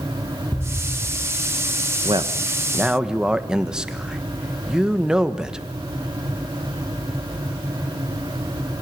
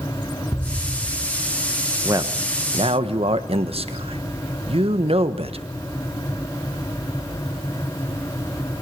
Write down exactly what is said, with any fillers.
Well, now you are in the sky. You know better.